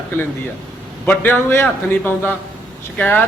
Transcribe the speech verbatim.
ਚੱਕ ਲੈਂਦੀ ਆ। ਵੱਡਿਆਂ ਨੂੰ ਇਹ ਹੱਥ ਨਹੀਂ ਪਾਉਂਦਾ। ਸ਼ਿਕਾਇਤ